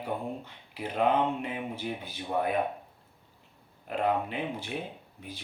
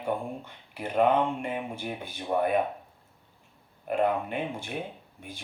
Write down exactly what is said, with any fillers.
कहूँ कि राम ने मुझे भिजवाया, राम ने मुझे भिजवाया।